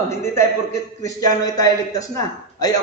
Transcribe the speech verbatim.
Hindi tayo porket Kristiyano ay tayo ligtas na. Ay